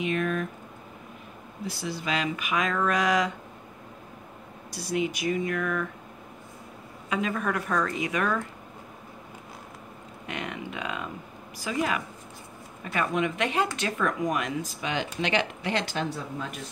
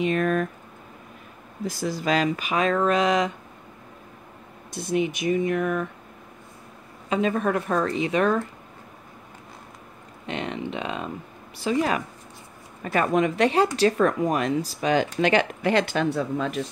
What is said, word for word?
here. This is Vampira, Disney Junior I've never heard of her either. And um, so yeah, I got one of. They had different ones, but they got they had tons of them. I just